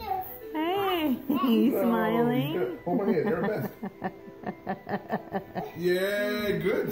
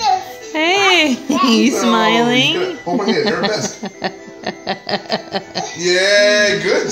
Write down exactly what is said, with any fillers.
Hey, he's no, smiling. Hold my hand, Arabesque. Yeah, good.